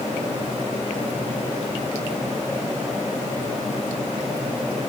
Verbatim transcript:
(no speech)